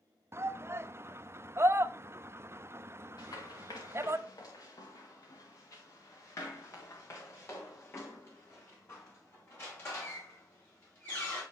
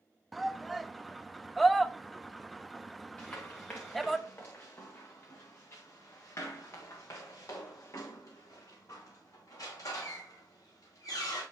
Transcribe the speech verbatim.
(no speech)